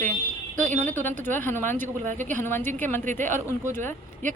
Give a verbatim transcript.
सकते हैं। तो इन्होंने तुरंत जो है हनुमान जी को बुलवाया, क्योंकि हनुमान जी इनके मंत्री थे और उनको जो है ये